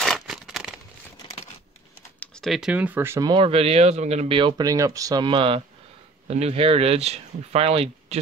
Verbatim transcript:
Stay tuned for some more videos. I'm going to be opening up some uh, the new Heritage. We finally just